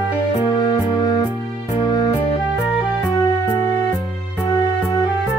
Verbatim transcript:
(no speech)